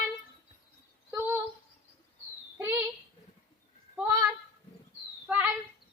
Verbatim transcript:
One, two, three, four, five.